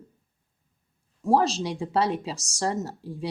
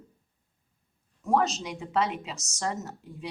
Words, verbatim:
moi, je n'aide pas les personnes, ils viennent